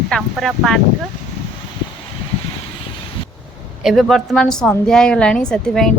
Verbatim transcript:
टांपरा park एबे वर्तमान संध्या होगलानी से